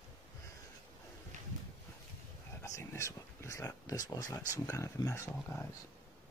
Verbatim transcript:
I think this was like this was like some kind of a missile, guys.